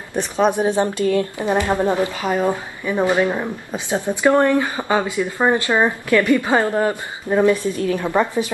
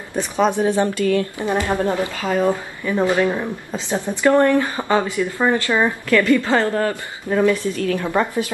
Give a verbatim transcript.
This closet is empty. And then I have another pile in the living room of stuff that's going. Obviously the furniture can't be piled up. Little Miss is eating her breakfast